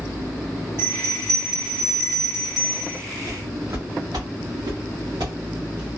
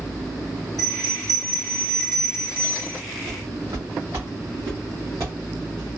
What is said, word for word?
(no speech)